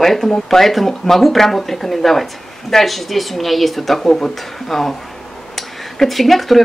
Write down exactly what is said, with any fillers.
Поэтому, поэтому могу прям вот рекомендовать. Дальше здесь у меня есть вот такой вот... Какая-то фигня, которую